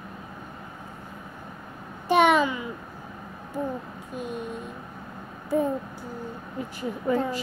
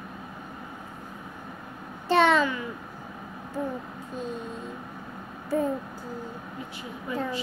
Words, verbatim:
Thumb, Bunky, Bunky, Itchy,